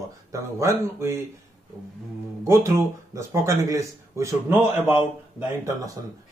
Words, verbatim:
Then when we go through the spoken English, we should know about the intonation